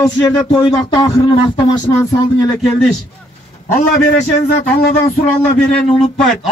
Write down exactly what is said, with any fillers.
Осы жерде тойды ақырын автомашинаны салдың еле келдиш. Алла берешен зат, Алладан сұра, Алла берені ұнытпайды.